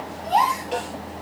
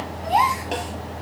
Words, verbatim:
(no speech)